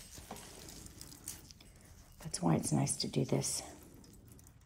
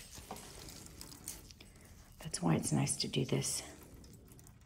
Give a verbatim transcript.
That's why it's nice to do this